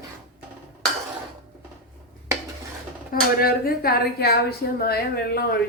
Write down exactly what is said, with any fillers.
അവരവർക്ക് കറിക്ക് ആവശ്യമായ വെള്ളം ഒഴിച്ചു